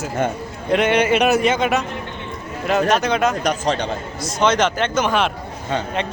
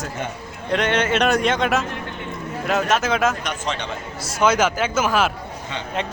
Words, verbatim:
হ্যাঁ এটা এটা ইয়া কয়টা এটা দাঁতে কয়টা দাঁত ছয়টা ভাই ছয় দাঁত একদম হাড় হ্যাঁ একদম